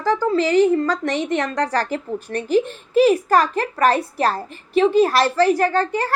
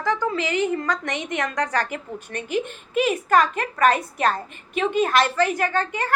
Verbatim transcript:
तो मेरी हिम्मत नहीं थी अंदर जाके पूछने की कि इसका आखिर प्राइस क्या है, क्योंकि हाईफाई जगह के